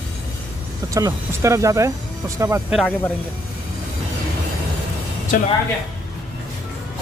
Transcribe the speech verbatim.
तो चलो उस तरफ जाता है, उसके बाद फिर आगे बढ़ेंगे। चलो आ गया।